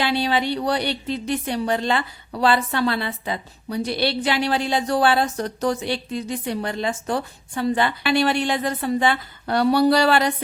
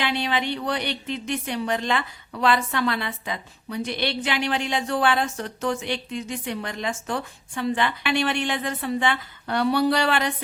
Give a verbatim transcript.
जानेवारी व एकतीस डिसेंबरला वार समान असतात, म्हणजे एक जानेवारीला जो वार असतो तोच एकतीस डिसेंबरला असतो। समजा जानेवारीला जर समजा मंगळवार असेल